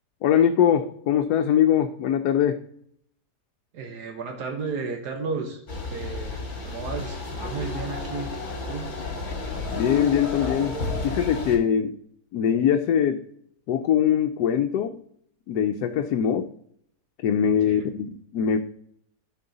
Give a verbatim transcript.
Hola Nico, ¿cómo estás amigo? Buena tarde. Eh, buena tarde, Carlos. Eh, ¿cómo vas? Yo muy bien aquí. ¿Tú? Bien, bien también. Fíjate que leí hace poco un cuento de Isaac Asimov que me, Sí. me